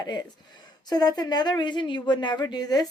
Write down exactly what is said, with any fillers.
is. So that's another reason you would never do this